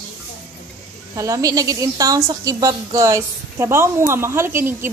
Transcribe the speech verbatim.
Kalami na gid in town sa kebab guys. Kabaw mo nga mahal kining kebab.